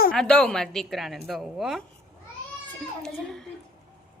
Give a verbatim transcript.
આ દઉં મારા દીકરાને દઉં હો.